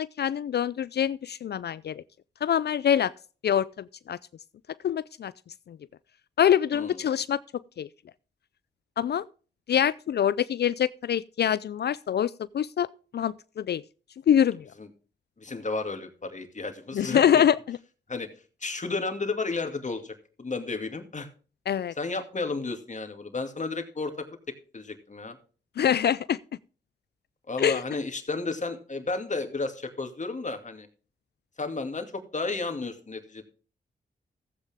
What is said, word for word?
kendini döndüreceğini düşünmemen gerekiyor. Tamamen relaks bir ortam için açmışsın, takılmak için açmışsın gibi. Öyle bir durumda Hımm. çalışmak çok keyifli. Ama diğer türlü oradaki gelecek paraya ihtiyacın varsa, oysa buysa mantıklı değil. Çünkü yürümüyor. Bizim bizim de var öyle bir paraya ihtiyacımız. Hani, şu dönemde de var, ileride de olacak. Bundan da eminim. Sen Evet. yapmayalım diyorsun yani bunu. Ben sana direkt bir ortaklık teklif edecektim ya. Valla, hani, işten de sen eee, ben de biraz çakozluyorum da, hani, sen benden çok daha iyi anlıyorsun neticede.